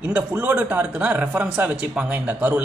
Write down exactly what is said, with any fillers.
இந்த full load dark தான் ரெஃபரன்ஸா வச்சுப்பாங்க இந்த கர்வ்ல.